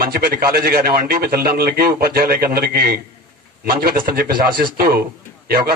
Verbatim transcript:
మంచిపేట college కానివ్వండి, మీ తల్లిదండ్రులకి ఉపాధ్యాయులకి అందరికీ మంచి పెద్ద చెప్పేసి ఆశిస్తూ